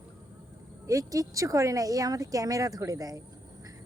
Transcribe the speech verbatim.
এই কিচ্ছু করে না, এই আমাদের ক্যামেরা ধরে দেয়।